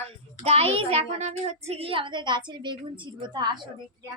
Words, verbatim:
Guys এখন আমি হচ্ছে কি আমাদের গাছের বেগুন ছিড়বো, তা আসো দেখতে।